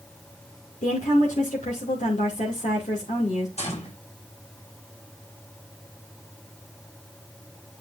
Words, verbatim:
The income which Mister Percival Dunbar set aside for his own use